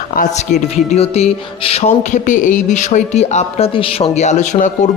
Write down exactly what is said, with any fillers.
আজকের ভিডিওতে সংক্ষেপে এই বিষয়টি আপনাদের সঙ্গে আলোচনা করব।